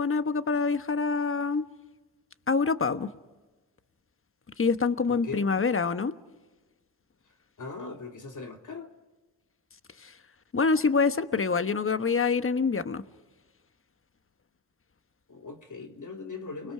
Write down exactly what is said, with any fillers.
buena época para viajar a, a Europa, po, porque ellos están como ¿Por en qué? primavera, ¿o no? Ah, pero quizás sale más caro. Bueno, sí puede ser, pero igual yo no querría ir en invierno. Ok, yo no tendría problema.